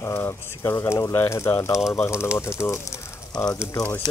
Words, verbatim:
চিকাৰৰ কাৰণে ওলাই আহে ডাঙৰ বাঘৰ লগত সেইটো যুদ্ধ হৈছে